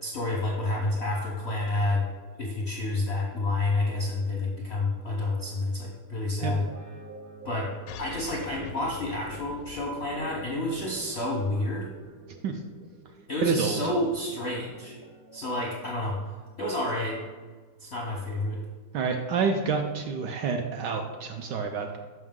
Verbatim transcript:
a story of like what happens after Clannad if you choose that line, I guess, and they like become adults, and it's like really sad. Yeah. But I just like I watched the actual show Clannad, and it was just so weird. It was it just so strange. So like I don't know, it was alright. It's not my favorite. All right, I've got to head out. I'm sorry about